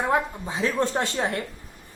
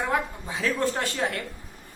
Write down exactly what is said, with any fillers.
सर्वात भारी गोष्ट अशी आहे